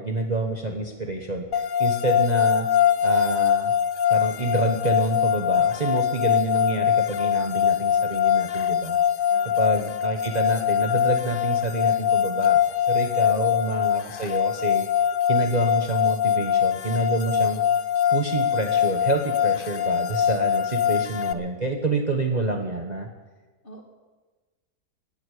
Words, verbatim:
ginagawa mo siyang inspiration. Instead na uh, parang i-drag ka noon pababa. Kasi mostly ganun yung nangyayari kapag hinahambing natin yung sarili natin, di ba? Kapag nakikita natin, nadadrag natin yung sarili natin pababa. Pero ikaw, umahanga ako sa'yo kasi ginagawa mo siyang motivation, ginagawa mo siyang pushing pressure, healthy pressure pa sa ano, situation mo ngayon. Kaya ituloy-tuloy mo lang yan, ha?